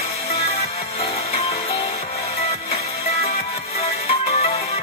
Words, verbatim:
(no speech)